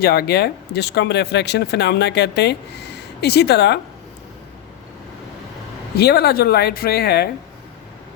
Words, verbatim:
आ गया है, जिसको हम रिफ्रैक्शन फिनोमेना कहते हैं। इसी तरह ये वाला जो लाइट रे है